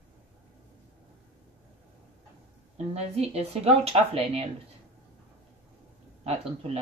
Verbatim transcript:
እነዚህ ስጋው ጫፍ ላይ ነው ያሉት አጥንቱ